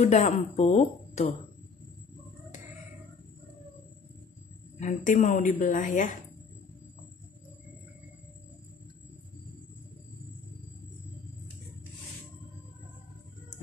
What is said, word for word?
Udah empuk tuh. Nanti mau dibelah ya.